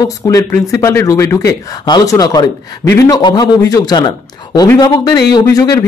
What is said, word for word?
স্কুলের প্রিন্সিপালের রুমে ঢুকে আলোচনা করেন, বিভিন্ন অভাব অভিযোগ জানান। অভিভাবকদের এই অভিযোগের